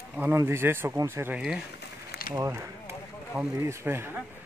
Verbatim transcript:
आनंद लीजिए, सुकून से रहिए और हम भी इस पे